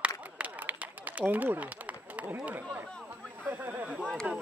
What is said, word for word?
엉골이. 엉골이.